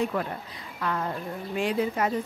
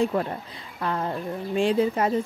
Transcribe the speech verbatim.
করা, আর মেয়েদের কাজ